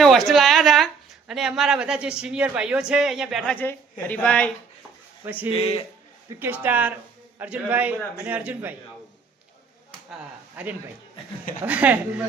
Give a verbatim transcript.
Hostel આવ્યા હતા અને અમારા બધા જે સિનિયર ભાઈઓ છે અહીંયા બેઠા છે, હરિભાઈ, પછી પીકે સ્ટાર, અર્જુનભાઈ અને અર્જુનભાઈ, હા આર્યનભાઈ.